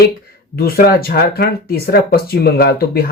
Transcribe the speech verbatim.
एक, दूसरा झारखंड, तीसरा पश्चिम बंगाल। तो बिहार